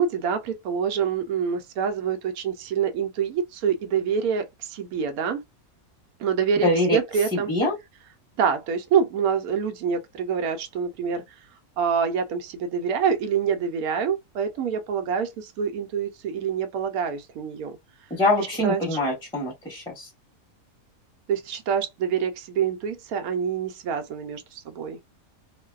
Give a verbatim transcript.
Люди, да, предположим, м, связывают очень сильно интуицию и доверие к себе, да. Но доверие к себе Доверие к при этом себе? да, то есть, ну, у нас люди некоторые говорят, что, например, а, я там себе доверяю или не доверяю, поэтому я полагаюсь на свою интуицию или не полагаюсь на нее. Я Ты вообще не считаешь понимаю, о чём это щас. то есть ты считаешь, что доверие к себе и интуиция, они не связаны между собой?